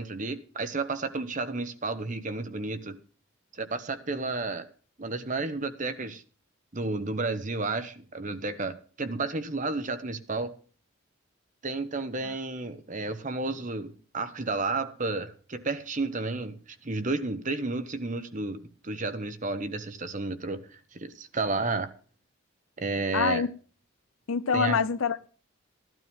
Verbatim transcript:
ali. Aí você vai passar pelo Teatro Municipal do Rio, que é muito bonito. Você vai passar pela uma das maiores bibliotecas do, do Brasil, acho. A biblioteca, que é praticamente do lado do Teatro Municipal. Tem também é, o famoso Arcos da Lapa, que é pertinho também, acho que uns dois, três minutos, cinco minutos do, do Teatro Municipal ali, dessa estação do metrô. Você está lá. Ah, en- então é Tem mais a, interativo.